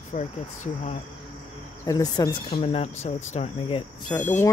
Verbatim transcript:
before it gets too hot. And the sun's coming up, so it's starting to get starting to warm.